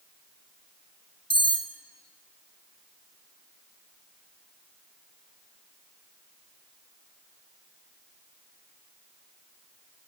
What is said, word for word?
(no speech)